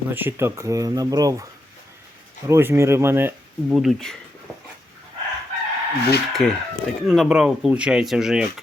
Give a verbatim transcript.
Значить так, набрав, розміри в мене будуть будки, так, ну, набрав, виходить, вже як